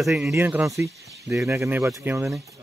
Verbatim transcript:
वैसे Indian currency देखते हैं कितने बच के आते हैं।